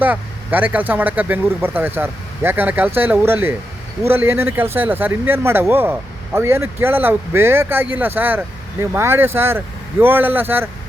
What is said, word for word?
ಸುತ್ತ ಗಾರೆ ಕೆಲಸ ಮಾಡೋಕ್ಕೆ ಬೆಂಗಳೂರಿಗೆ ಬರ್ತವೆ ಸರ್. ಯಾಕಂದರೆ ಕೆಲಸ ಇಲ್ಲ ಊರಲ್ಲಿ ಊರಲ್ಲಿ ಏನೇನು ಕೆಲಸ ಇಲ್ಲ ಸರ್. ಇನ್ನೇನು ಮಾಡವು ಅವು ಏನು ಕೇಳಲ್ಲ, ಅವಕ್ಕೆ ಬೇಕಾಗಿಲ್ಲ ಸರ್. ನೀವು ಮಾಡಿ ಸರ್, ಏಳಲ್ಲ ಸರ್,